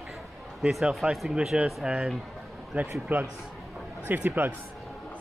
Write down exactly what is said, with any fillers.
They sell fire extinguishers and electric plugs, safety plugs.